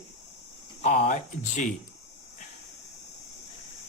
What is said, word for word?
I G.